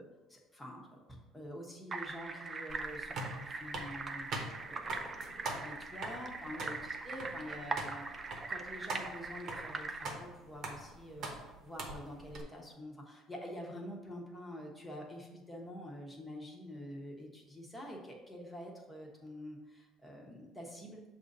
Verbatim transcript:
Enfin, euh, aussi les gens qui euh, sont clients, enfin, enfin, quand les gens ont besoin de faire des travaux, pouvoir aussi euh, voir dans quel état sont. Enfin, il y, a- il y a vraiment plein, plein. euh, Tu as évidemment, euh, j'imagine, euh, étudié ça. Et que- quelle va être euh, ton, euh, ta cible